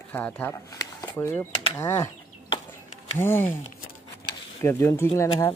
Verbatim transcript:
ขาทับปึ๊บอ่าเกือบโยนทิ้งแล้วนะครับ